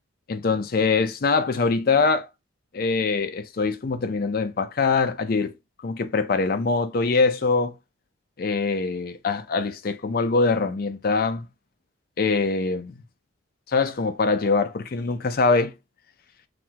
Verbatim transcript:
Entonces, nada, pues ahorita eh, estoy como terminando de empacar. Ayer como que preparé la moto y eso. Eh, a- alisté como algo de herramienta, eh, ¿sabes? Como para llevar, porque uno nunca sabe.